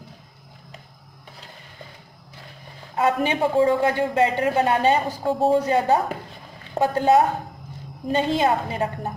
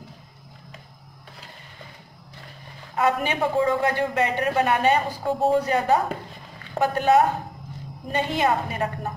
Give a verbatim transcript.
आपने पकोड़ों का जो बैटर बनाना है उसको बहुत ज़्यादा पतला नहीं आपने रखना।